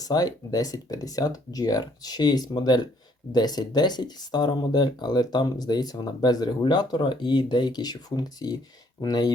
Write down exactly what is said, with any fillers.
ес ай десять п'ятдесят джі ар. Ще є модель десять десять, стара модель, але там, здається, вона без регулятора і деякі ще функції у неї